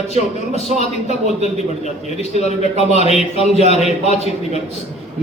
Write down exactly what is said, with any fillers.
अच्छे होते हैं उनमें सौ दिन तक बहुत जल्दी बढ़ जाती है। रिश्तेदारों में कम आ रहे, कम जा रहे, बातचीत नहीं करते।